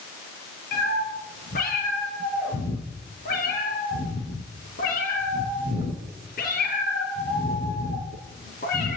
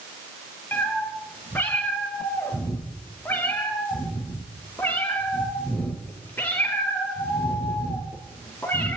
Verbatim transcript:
(no speech)